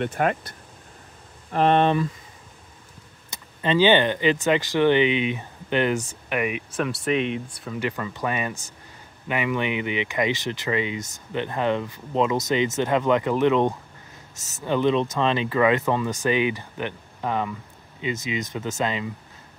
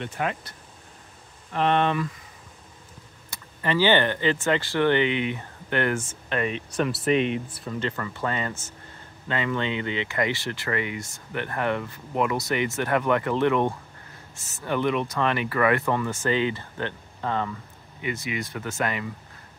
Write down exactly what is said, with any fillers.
attacked. Um, and yeah, it's actually, there's a some seeds from different plants, namely the acacia trees that have wattle seeds that have like a little a little tiny growth on the seed that um, is used for the same